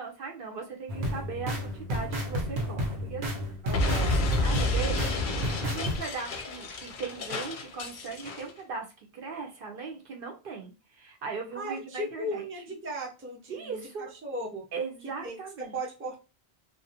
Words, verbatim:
Sai não, você tem que saber a quantidade que você compra. Porque assim, tem um pedaço que tem verde, que come sangue, e tem um pedaço que cresce além que não tem. Aí eu vi um ah, vídeo tipo na internet. Unha de gato, tipo Isso. de cachorro. Exatamente. Tem, você pode cortar.